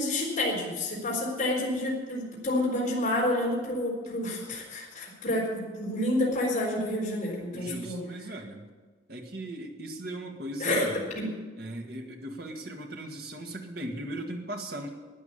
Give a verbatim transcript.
existe tédio. Você passa tédio tomando banho de mar, olhando pro, pro, pra linda paisagem do Rio de Janeiro. Então, tipo... Mas, olha, é que isso daí é uma coisa... É, eu falei que seria uma transição, só que, bem, primeiro eu tenho que passar